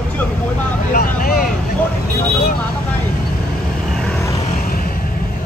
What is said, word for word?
Trưởng khối ba B. Dạ, đây. Một, mà tốc này.